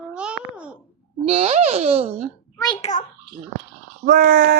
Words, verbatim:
Nee. Nee. Wake up. Word.